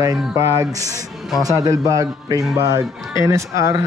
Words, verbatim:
Line bags, mga saddle bag, frame bag, N S R